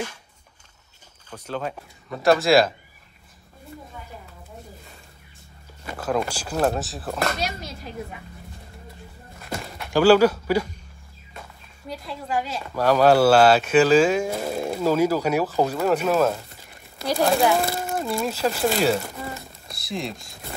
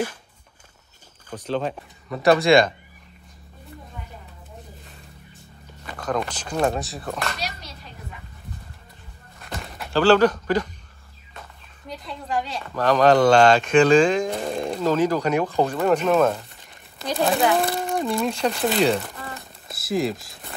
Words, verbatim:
गस्लायावहाय मा दाबो जाया खाराव थिखोन लाग्रोनोसै बेखौ बे मेथाइ गोजा लाबो लाबोदो फैदो मेथाइ गोजा बे मा मा लाखोलै न'नि दखानियाव खावजोबबाय माथो नामा मेथाइ गोजा निमि फिसा फिसा बियो चिप्स